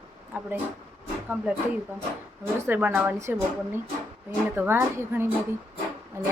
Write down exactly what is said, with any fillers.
આપણે કમ્પ્લીટ થઈ ગયું કામ. હવે રસોઈ બનાવવાની છે બપોરની, એને તો વાર છે ઘણી બધી.